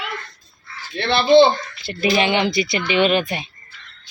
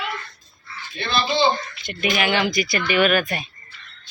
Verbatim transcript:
चड्डी गंगा आमची चड्डीवरच आहे.